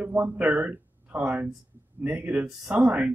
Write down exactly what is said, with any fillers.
one third times negative sine